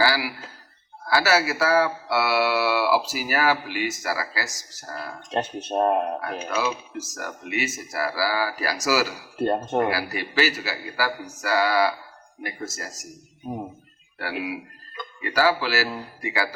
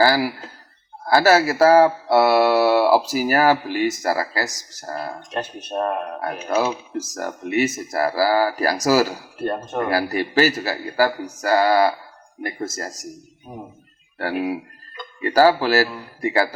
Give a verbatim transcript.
Kan ada kita uh, opsinya beli secara cash bisa. Cash bisa. Atau okay. bisa beli secara diangsur. Diangsur. Dengan D P juga kita bisa negosiasi. Hmm. Dan kita boleh hmm. dikatakan